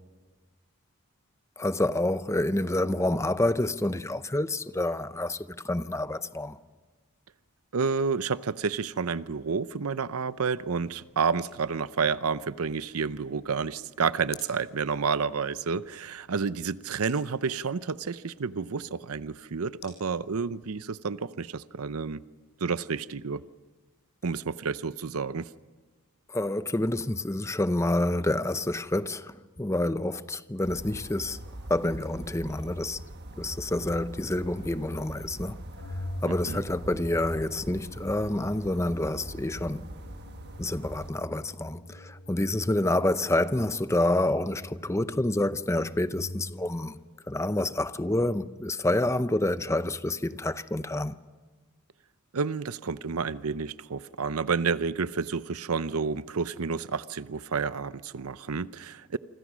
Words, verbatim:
Also auch, äh, in demselben Raum arbeitest und dich aufhältst oder hast du getrennten Arbeitsraum? Äh, ich habe tatsächlich schon ein Büro für meine Arbeit und abends, gerade nach Feierabend, verbringe ich hier im Büro gar nichts gar keine Zeit mehr normalerweise. Also, diese Trennung habe ich schon tatsächlich mir bewusst auch eingeführt, aber irgendwie ist es dann doch nicht das g ähm, so das Richtige, um es mal vielleicht so zu sagen. Äh, zumindestens ist es schon mal der erste Schritt, weil oft, wenn es nicht ist, hat man ja auch 'n Thema, ne, dass dass das dasselb dieselbe Umgebung noch mal ist, ne? Aber das Mhm. fällt halt bei dir jetzt nicht, ähm, an, sondern du hast eh schon 'n separaten Arbeitsraum. Und wie ist es mit den Arbeitszeiten? Hast du da auch 'ne Struktur drin? Sagst: „Na ja, spätestens um, keine Ahnung was, acht Uhr ist Feierabend“, oder entscheidest du das jeden Tag spontan? Ähm, das kommt immer ein wenig drauf an, aber in der Regel versuche ich schon so um plus minus achtzehn Uhr Feierabend zu machen. Äh